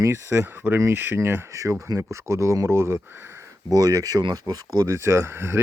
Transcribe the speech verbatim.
місце приміщення, щоб не пошкодило морози. Бо якщо в нас пошкодиться гриб,